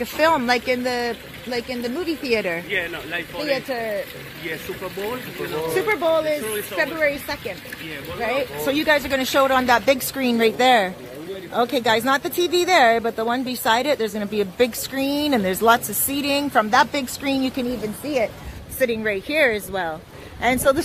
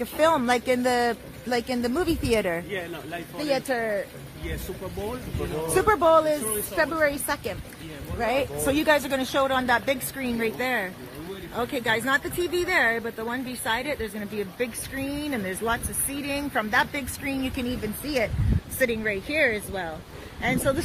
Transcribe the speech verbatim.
A film like in the like in the movie theater. Yeah, no, like for theater. The, yeah, Super Bowl. Super Bowl, Super Bowl is February second, yeah, right? So you guys are going to show it on that big screen right there. Okay, guys, not the T V there, but the one beside it. There's going to be a big screen, and there's lots of seating. From that big screen, you can even see it sitting right here as well. And so the